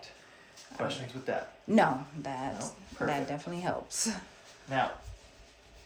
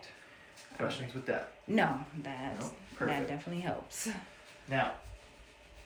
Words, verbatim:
Questions with that? No, that, No? that Perfect. definitely helps. Now,